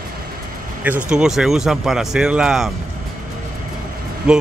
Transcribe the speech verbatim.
Esos tubos se usan para hacer la,